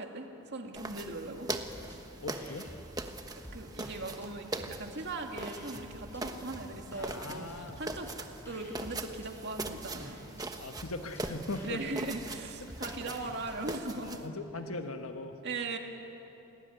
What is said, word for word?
네? 손 이렇게 건네들으려고. 어떻게? 그 이게 막 너무 이렇게 약간 치사하게 손 이렇게 갖다 놓고 하는 애들 있어요. 아. 한쪽으로 이렇게 반대쪽 기잡고 하는 거 있잖아. 아 기잡고? 네. 다 기잡아라 이러면서. 반칙하지 말라고? 네.